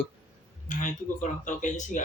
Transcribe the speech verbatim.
Nah itu gue kalau kalau kayaknya sih nggak